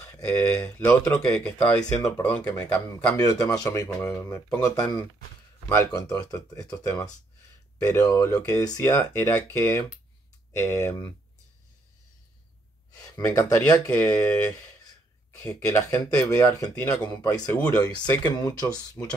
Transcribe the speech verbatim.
Eh, lo otro que, que estaba diciendo, perdón, que me cam- cambio de tema yo mismo, me, me pongo tan mal con todos esto, estos temas. Pero lo que decía era que eh, me encantaría que, que, que la gente vea a Argentina como un país seguro. Y sé que muchos, mucha